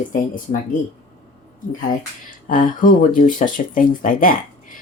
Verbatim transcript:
thing is magi. Okay, uh, who would do such a thing like that?